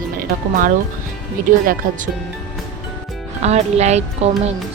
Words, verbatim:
মানে এরকম আরও ভিডিও দেখার জন্য। আর লাইক কমেন্ট